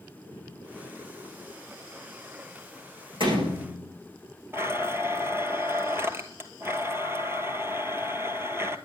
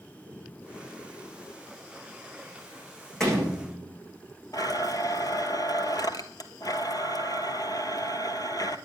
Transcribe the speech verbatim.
(no speech)